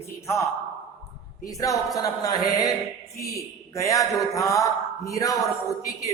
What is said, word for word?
था। तीसरा ऑप्शन अपना है कि गया जो था हीरा और मोती के